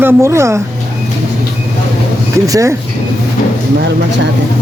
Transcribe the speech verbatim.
Mura. quince? Mahal man sa atin.